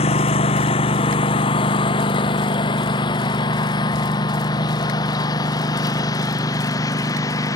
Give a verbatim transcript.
(no speech)